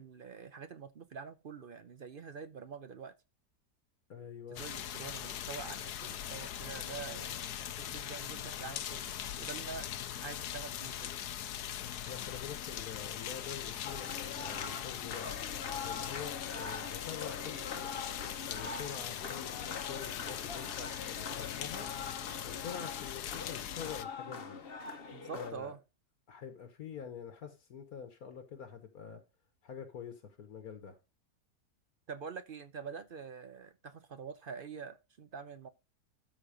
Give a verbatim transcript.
الحاجات المطلوبة في العالم كله، يعني زيها زي البرمجة دلوقتي. ايوه تزود الكترون والمحتوى على المحتوى كده، ده مفيد جدا جدا في العالم كله، وده اللي انا عايز اشتغل فيه كده. وانت رغبت اللي هو ده الصورة اللي هو تصرف كل الصورة الصورة الصورة عشان تشتغل الحاجات دي بالظبط. اه هيبقى فيه، يعني انا حاسس ان انت ان شاء الله كده هتبقى حاجة كويسة في المجال ده. طب بقول لك ايه، انت بدأت آه، تاخد خطوات حقيقية عشان تعمل الموقع؟